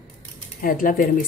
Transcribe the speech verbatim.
ह्यातला वेरमिसेली